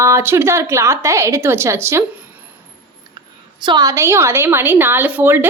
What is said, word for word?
சுடிதார் கிளாத்தை எடுத்து வச்சாச்சு. ஸோ அதையும் அதே மாதிரி நாலு ஃபோல்டு